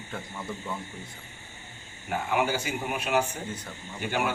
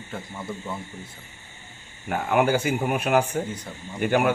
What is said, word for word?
মাদক গ্রহণ করি স্যার। না, আমাদের কাছে ইনফরমেশন আছে যেটা আমরা